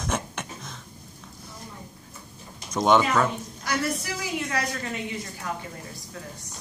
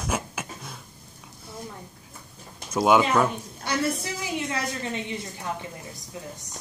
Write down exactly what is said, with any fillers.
Oh my. It's a lot now, of pro. I'm assuming you guys are going to use your calculators for this.